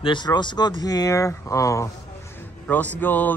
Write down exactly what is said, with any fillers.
There's rose gold here. Oh, rose gold.